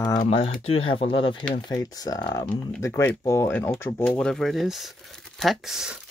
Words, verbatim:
Um, I do have a lot of Hidden Fates, um, the Great Ball and Ultra Ball, whatever it is, packs.